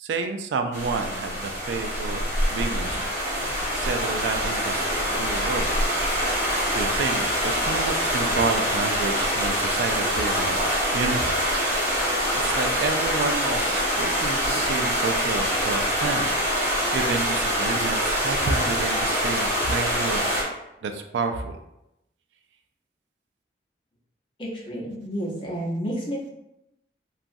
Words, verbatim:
Saying someone had the favor Venus several languages in the world. You think the most important language in society is unity. It's like everyone was speaking the same culture for a time, even disagreements happen within the same framework. That's powerful. It really is and makes me